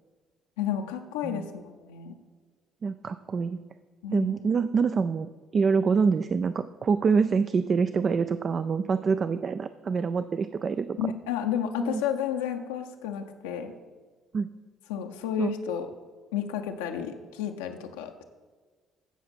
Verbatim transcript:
え、でもかっこいいですもんね。なんかかっこいい。でも、な、なるさんもいろいろご存知ですよ。なんか航空無線聞いてる人がいるとか、あの、バズーカみたいなカメラ持ってる人がいるとか。ね、あ、でもそう。私は全然詳しくなくて、はい。そう、そういうあ、人見かけたり聞いたりとか